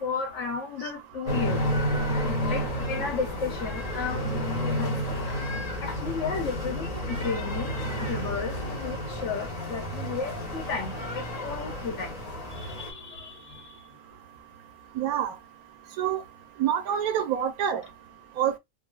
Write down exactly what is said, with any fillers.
for around uh, two years. Like in our discussion, um, actually we are literally dreaming reverse to make sure that we wear three times, like only three times. Yeah. So not only the water, also